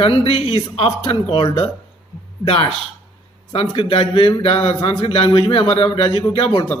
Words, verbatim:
country is often called dash. Sanskrit Sanskrit language में हमारे राज्य को क्या बोलता था?